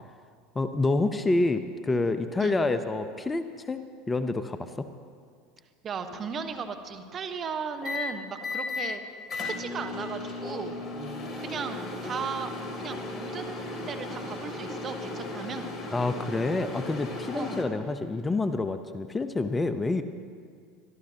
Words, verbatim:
어, 너 혹시 그 이탈리아에서 피렌체 이런 데도 가봤어? 야, 당연히 가봤지. 이탈리아는 막 그렇게 크지가 않아가지고, 그냥 다, 그냥 모든 데를 다 가볼 수 있어. 기차 타면. 아, 그래? 아, 근데 피렌체가 어. 내가 사실 이름만 들어봤지. 근데 피렌체 왜, 왜